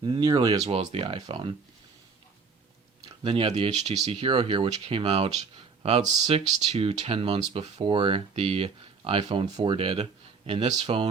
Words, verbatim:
nearly as well as the iPhone. Then you have the H T C Hero here, which came out about six to ten months before the iPhone four did. And this phone